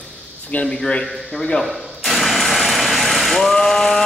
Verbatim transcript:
It's gonna be great. Here we go. Whoa!